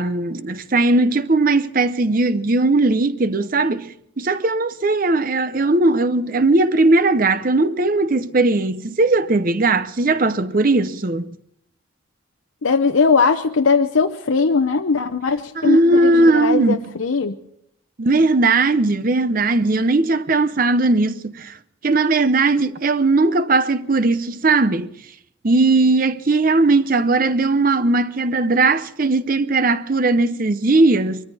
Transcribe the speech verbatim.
saindo tipo uma espécie de, de um líquido, sabe? Só que eu não sei, eu, eu, eu não, eu, é a minha primeira gata, eu não tenho muita experiência. Você já teve gato? Você já passou por isso? Deve, eu acho que deve ser o frio, né? Ainda mais que Minas Gerais Ah, é frio. verdade, verdade. Eu nem tinha pensado nisso. Porque, na verdade, eu nunca passei por isso, sabe? E aqui realmente agora deu uma, uma queda drástica de temperatura nesses dias.